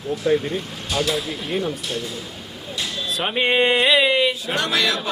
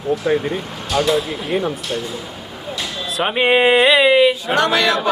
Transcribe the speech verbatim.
ಹೋಗ್ತಾ ಇದ್ದೀರಿ. ಹಾಗಾಗಿ ಏನು ಅನಿಸ್ತಾ ಇದೆ ಸ್ವಾಮಿ?